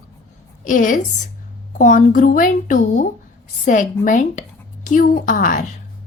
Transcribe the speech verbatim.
is congruent to segment Q R.